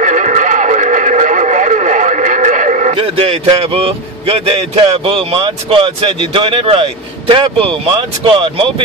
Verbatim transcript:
Good day, Taboo. Good day, Taboo. Mod Squad said you're doing it right. Taboo, Mod Squad, more people.